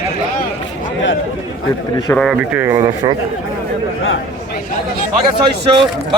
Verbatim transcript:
তেত্রিশশো টাকা বিক্রি হয়ে গেল দর্শক।